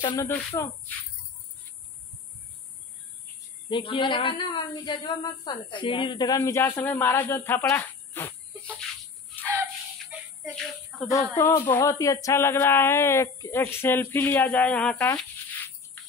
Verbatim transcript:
तब ना दोस्तों देखिए सीढ़ी दुकान मिजाज समय मारा जो थपड़ा। तो दोस्तों बहुत ही अच्छा लग रहा है। एक एक सेल्फी लिया जाए यहाँ का।